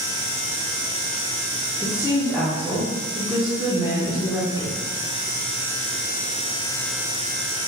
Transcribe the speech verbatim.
It seemed doubtful if this good man interrupted.